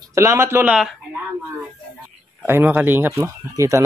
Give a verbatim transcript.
Salamat, Lola. Salamat. Ayun mga kalingap, no? Nakita